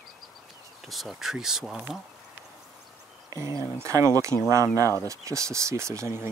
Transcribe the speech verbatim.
Just saw a tree swallow. And I'm kind of looking around now to, just to see if there's anything